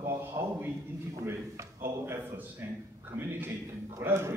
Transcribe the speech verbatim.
about how we integrate our efforts and communicate and collaborate